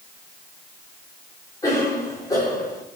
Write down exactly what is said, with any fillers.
(no speech)